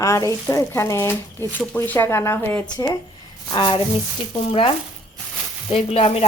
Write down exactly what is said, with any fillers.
আর এই তো এখানে কিছু পুঁই শাক আনা হয়েছে আর মিষ্টি কুমড়া, তো এগুলো আমি